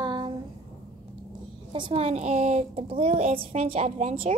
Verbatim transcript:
Um, this one is, the blue is French Adventure.